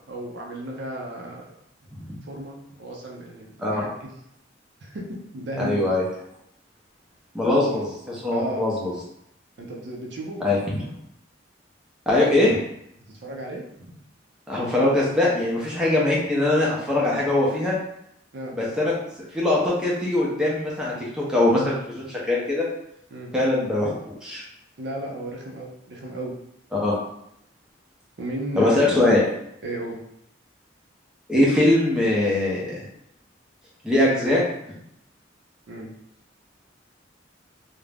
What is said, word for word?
او اعمل لنا فيها فورمه، هو اصلا يعني اه. بيأكل ده. ايوه ايوه، ملظلظ، تحس ان هو اه، ملظلظ. انت بت- بتشوفه، ايوه ايوه ايه. بتتفرج عليه. هو فراغ ده يعني مفيش حاجه جمعتني ان انا اتفرج على حاجه هو فيها. اه. بس انا في لقطات كده بتيجي قدامي مثلا على تيك توك او مثلا التلفزيون شغال كده، مم. فعلا ما بحبوش. لا لا، هو رخم قوي، رخم قوي. اه. ومين طب اسالك آه، سؤال، ايه هو؟ ايه فيلم آه، ليه اجزاء مم.